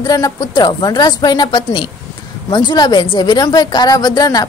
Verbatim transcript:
વડરાના પુત્ર વનરાજભાઈના પત્ની મંજુલાબેન છે. વિરમભાઈ કારાવદરાના